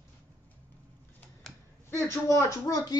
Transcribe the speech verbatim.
Future Watch rookie.